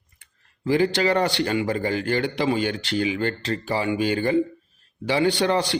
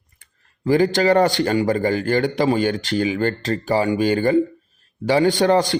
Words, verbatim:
விருச்சிக ராசி அன்பர்கள் எடுத்த முயற்சியில் வெற்றி காண்பீர்கள். தனுசு ராசி